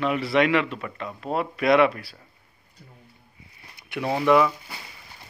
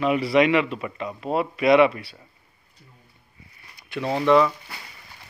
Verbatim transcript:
नाल डिजाइनर दुपट्टा बहुत प्यारा पीस है चुनौन दा